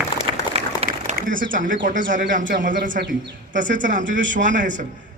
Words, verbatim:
जसे चांगले क्वार्टर्स झालेले आमच्या अंमलदारांसाठी, तसेच आमचे जे श्वान आहे सर